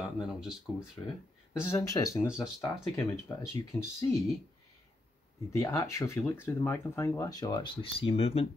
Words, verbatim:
and then I'll just go through. This is interesting. This is a static image, but as you can see, the actual, if you look through the magnifying glass, you'll actually see movement